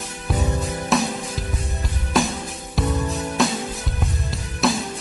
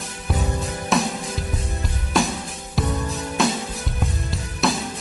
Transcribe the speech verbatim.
(no speech)